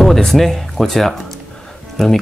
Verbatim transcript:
そうですね、こちらルミ